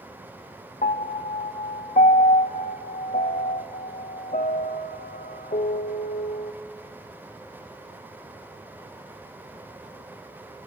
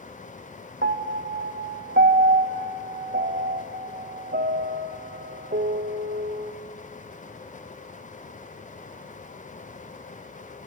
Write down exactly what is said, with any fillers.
(no speech)